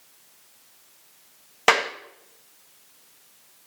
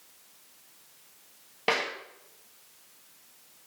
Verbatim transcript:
(no speech)